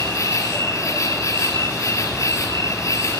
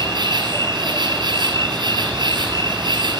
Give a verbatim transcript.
(no speech)